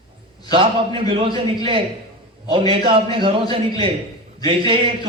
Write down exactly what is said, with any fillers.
सांप अपने बिलों से निकले और नेता अपने घरों से निकले, जैसे ही